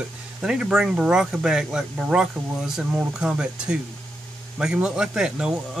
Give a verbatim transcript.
They need to bring Baraka back like Baraka was in Mortal Kombat two. Make him look like that. No